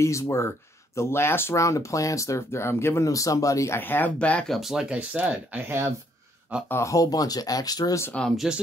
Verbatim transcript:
These were the last round of plants. They're, they're, I'm giving them somebody. I have backups. Like I said, I have a, a whole bunch of extras. Um, just